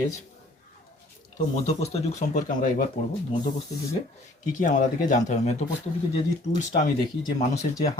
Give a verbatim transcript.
তো মধ্যপ্রস্তর যুগ সম্পর্কে আমরা এবার পড়ব। মধ্যপ্রস্তর যুগে কী কী আমাদেরকে জানতে হবে। মধ্যপ্রস্তর যুগে যে যে টুলসটা আমি দেখি, যে মানুষের যে